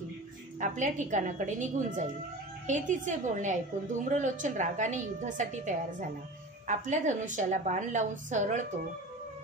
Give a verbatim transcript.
आपल्या ठिकाणाकडे निघून जाईल. हे तिचे बोलणे ऐकून धूम्रलोचन रागाने युद्धासाठी तयार झाला. आपल्या धनुष्याला बाण लावून सरळ तो